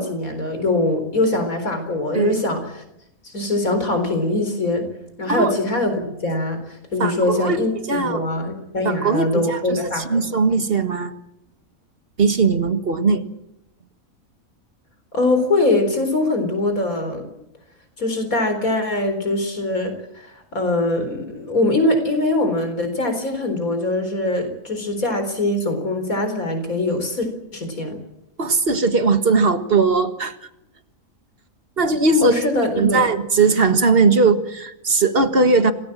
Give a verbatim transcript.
几年的，有又想来法国，又是想就是想躺平一些，然后还有其他的国家，就比如说像印度啊、西班牙啊，都都在法国。轻松一些吗？比起你们国内？呃，会轻松很多的，就是大概就是，呃，我们因为因为我们的假期很多，就是就是假期总共加起来可以有四十天。哦，四十天，哇，真的好多哦。那就意思哦，是是的，你们在你们职场上面就十二个月的